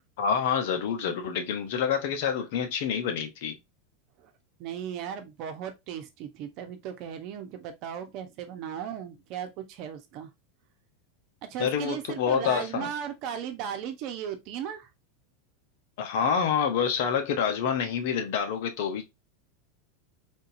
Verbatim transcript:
हाँ हाँ, जरूर जरूर, लेकिन मुझे लगा था कि शायद उतनी अच्छी नहीं बनी थी। नहीं यार, बहुत टेस्टी थी, तभी तो कह रही हूँ कि बताओ कैसे बनाऊं, क्या कुछ है उसका। अच्छा, अरे उसके वो लिए तो सिर्फ बहुत राजमा आसान। और काली दाल ही चाहिए होती है ना? हाँ हाँ, बस हालांकि राजमा नहीं भी डालोगे तो भी